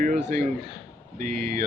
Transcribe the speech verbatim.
Using the